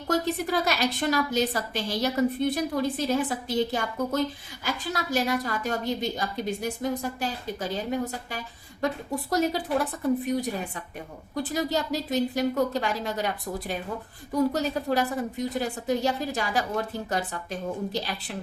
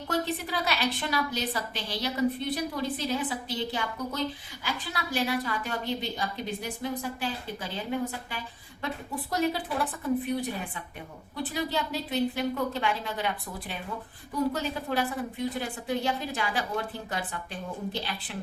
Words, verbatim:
कोई किसी तरह का एक्शन आप ले सकते हैं, या कंफ्यूजन थोड़ी सी रह सकती है कि आपको कोई एक्शन आप लेना चाहते हो। अब ये आपके बिजनेस में हो सकता है, आपके करियर में हो सकता है, बट उसको लेकर थोड़ा सा कंफ्यूज रह सकते हो। कुछ लोग ये अपने ट्विन फ्लेम को के बारे में अगर आप सोच रहे हो तो उनको लेकर थोड़ा सा कंफ्यूज रह सकते हो, या फिर ज्यादा ओवर थिंक कर सकते हो उनके एक्शन